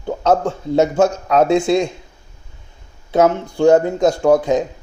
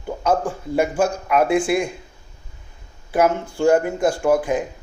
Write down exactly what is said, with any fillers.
तो अब लगभग आधे से कम सोयाबीन का स्टॉक है